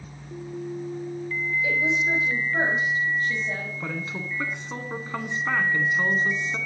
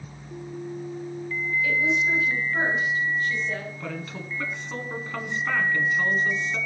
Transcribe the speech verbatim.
It was for June first, she said. But until Quicksilver comes back and tells us